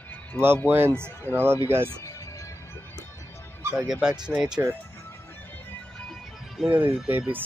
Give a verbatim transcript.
Love wins, and I love you guys. Gotta get back to nature. Look at these babies.